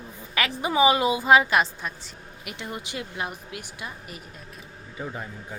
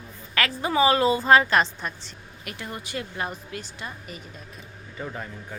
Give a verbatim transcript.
একদম all over কাজ থাকছে। এটা হচ্ছে ব্লাউজ পিসটা, এই যে দেখেন, এটাও ডায়মন্ড কাজ।